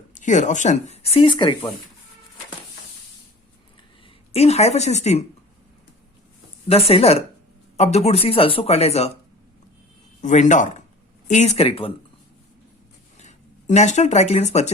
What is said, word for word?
Here option C is correct one. In high fashion system, the seller of the goods is also called as a vendor. A is correct one. National Dry Cleaners Purchase